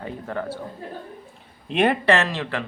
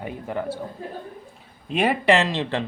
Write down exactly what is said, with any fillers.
इधर आ जाओ, ये है टेन न्यूटन।